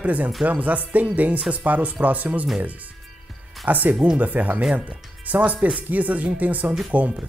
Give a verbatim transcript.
apresentamos as tendências para os próximos meses. A segunda ferramenta são as pesquisas de intenção de compras.